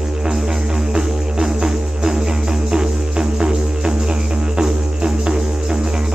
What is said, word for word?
(no speech)